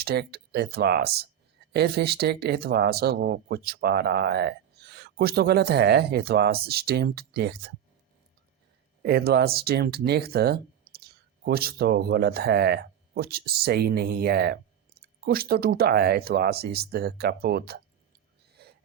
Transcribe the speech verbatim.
टेक्ट इतवास, एयरफिश टेक्ट इतवास, वो कुछ छुपा रहा है। कुछ तो गलत है। इतवास स्टिम्ट निख्त, इतवास स्टिम्ट निख्त, कुछ तो गलत है, कुछ सही नहीं है। कुछ तो टूटा है। इतवास इस्त कापुत,